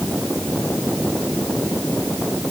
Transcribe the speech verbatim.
(no speech)